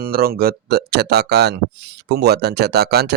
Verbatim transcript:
Ronggot cetakan. Pembuatan cetakan